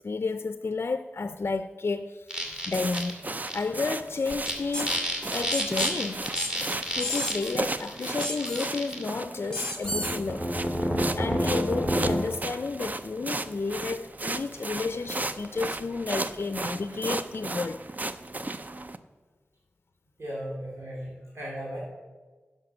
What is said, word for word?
experiences the life as like a dynamic. I will change the like a journey, which is way like appreciating youth is not just about the love and about the understanding that unique way that each relationship teaches you like a navigate the world. Yeah, definitely. And uh,